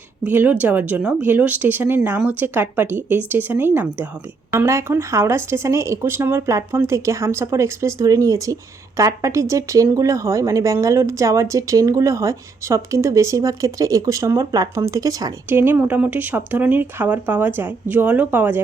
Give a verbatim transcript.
ভেলোর যাওয়ার জন্য ভেলোর স্টেশনের নাম হচ্ছে কাটপাটি, এই স্টেশনেই নামতে হবে। আমরা এখন হাওড়া স্টেশনে একুশ নম্বর প্ল্যাটফর্ম থেকে হামসফর এক্সপ্রেস ধরে নিয়েছি। কাটপাটির যে ট্রেনগুলো হয় মানে ব্যাঙ্গালোর যাওয়ার যে ট্রেনগুলো হয় সব কিন্তু বেশিরভাগ ক্ষেত্রে একুশ নম্বর প্ল্যাটফর্ম থেকে ছাড়ে। ট্রেনে মোটামুটি সব ধরনের খাবার পাওয়া যায়, জলও পাওয়া যায়।